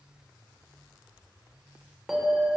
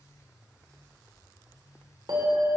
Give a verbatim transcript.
(no speech)